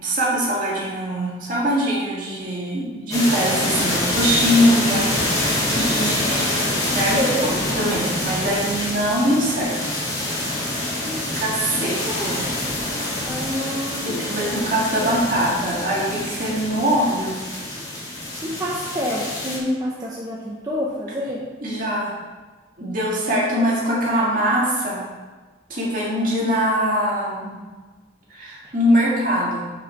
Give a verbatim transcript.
Sabe salgadinho, salgadinho de, de festa, assim, coxinha, né? Eu gosto também, mas aí não deu certo. Tá seco. Eu tenho que fazer um café batata, aí tem que ser enorme. E pastel? Tem pastel, você já tentou fazer? Já. Deu certo, mas com aquela massa que vende na... no mercado.